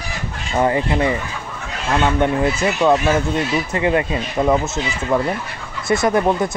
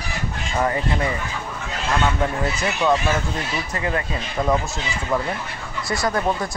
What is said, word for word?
এখানে ধান আমদানি হয়েছে। তো আপনারা যদি দূর থেকে দেখেন তাহলে অবশ্যই বুঝতে পারবেন। সেই সাথে বলতে